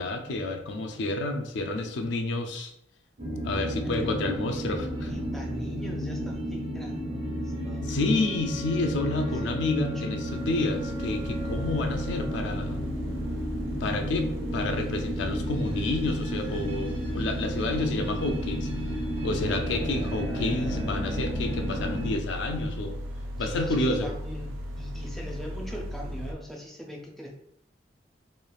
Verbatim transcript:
Ah, que a ver cómo cierran. Cierran estos niños. A ver si pueden encontrar el monstruo. treinta niños ya están bien grandes. No, Sí, sí, eso hablaba con es una amiga en mucho. estos días. Que, que cómo van a hacer para. ¿Para qué? Para representarlos como niños. O sea, o la, la ciudad de ellos se llama Hawkins. ¿O será que, que en Hawkins van a hacer que, que pasaron diez años? O va a estar Sí, sí, curioso. va- y, y se les ve mucho el cambio, ¿eh? O sea, sí se ve que crecen